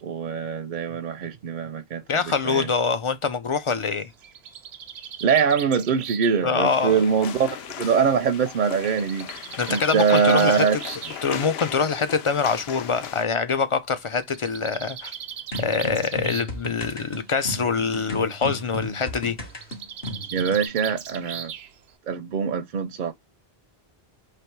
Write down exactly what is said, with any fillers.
ودايما وحشني مهما كانت يا خلود، الذكريات. هو هو انت مجروح ولا ايه؟ لا يا عم ما تقولش كده، بس اه الموضوع لو انا بحب اسمع الاغاني دي. ده انت كده انت ممكن تروح لحتة ممكن تروح لحتة تامر عاشور بقى، هيعجبك اكتر في حتة ال آه، ال- الكسر وال- والحزن والحتة دي. يا باشا انا ألبوم ألفين وتسعة